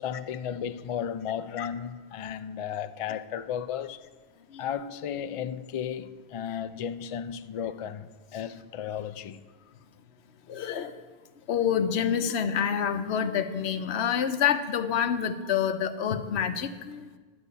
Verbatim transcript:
something a bit more modern and uh, character focused. I would say N K. Uh, Jameson's Broken as trilogy. Oh, Jemison, I have heard that name. Uh, is that the one with the, the earth magic?